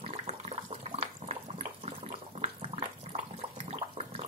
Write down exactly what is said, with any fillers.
(no speech)